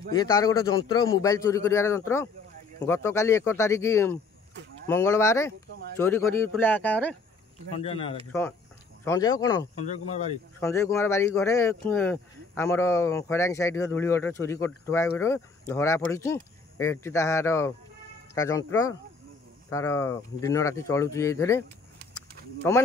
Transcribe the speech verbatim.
ये तार गोटे जंत्र मोबाइल चोरी कर जंत्र गत काली एक तारिख मंगलवार चोरी कर संजय कौन संजय कुमार बारिक संजय कुमार बारिक घरे आमर खैरांग साइड धूलीगढ़ चोरी कर धरा पड़ी तार ता जंत्र तार दिन राति चलुची।